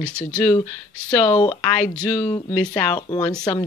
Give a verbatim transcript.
to do, so I do miss out on some